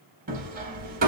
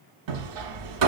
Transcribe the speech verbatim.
(no speech)